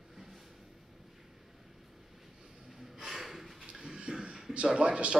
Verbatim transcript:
So I'd like to start